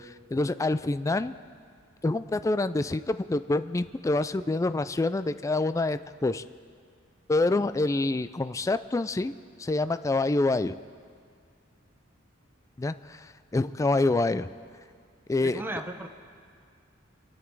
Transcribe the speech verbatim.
Entonces, al final, es un plato grandecito porque vos mismo te vas sirviendo raciones de cada una de estas cosas. Pero el concepto en sí se llama caballo bayo. ¿Ya? Es un caballo bayo. Eh,